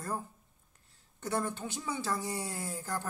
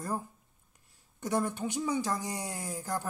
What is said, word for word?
그 다음에 통신망 장애가